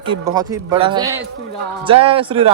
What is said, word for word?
कि बहुत ही बड़ा है। जय श्री राम।